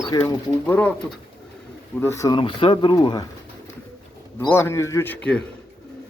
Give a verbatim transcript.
Я йому повбирав тут, буде все нормально. Це друге. Два гніздючки.